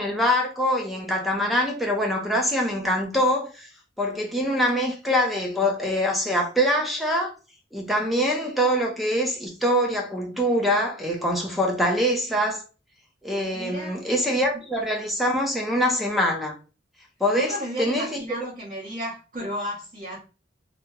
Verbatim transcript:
el barco y en catamaranes, pero bueno, Croacia me encantó porque tiene una mezcla de, eh, o sea, playa y también todo lo que es historia, cultura, eh, con sus fortalezas. Eh, ese viaje lo realizamos en una semana. Podés, tenés imaginado que me digas Croacia.